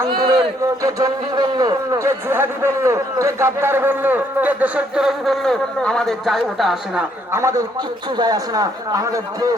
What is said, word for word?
কে জঙ্গি বললো, কে জিহাদি বললো, কে গাদ্দার বললো, কে দেশদ্রোহী বললো, আমাদের যায় ওটা আসে না, আমাদের কিচ্ছু যায় আসে না। আমাদের দেশ